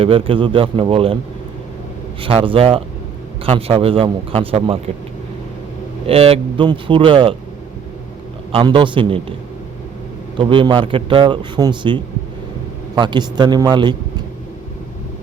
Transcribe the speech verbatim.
এবারকে যদি আপনি বলেন শারজা খান সাহেবে যাবো, খান সাহেব মার্কেট একদম পুরা আন্দাও চিনি এটা। তবে এই মার্কেটটা শুনছি পাকিস্তানি মালিক